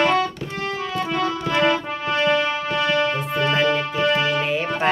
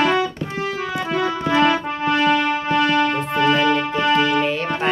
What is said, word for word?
(no speech)